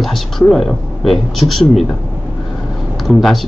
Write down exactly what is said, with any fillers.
다시 풀러요. 왜? 죽습니다. 그럼 다시